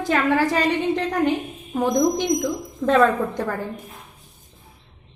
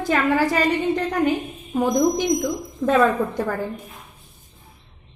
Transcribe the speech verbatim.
আপনারা চাইলে কিন্তু এখানে মধু কিন্তু ব্যবহার করতে পারেন।